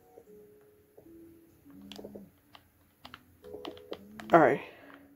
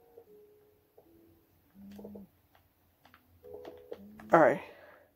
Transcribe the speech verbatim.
Alright.